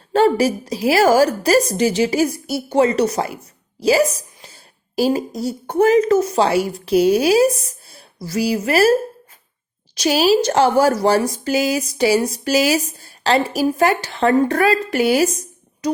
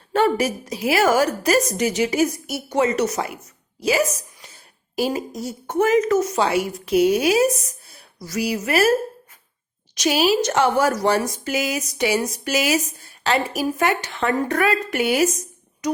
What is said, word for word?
Now here this digit is equal to five. Yes? In equal to five case, we will change our ones place, tens place and in fact hundred place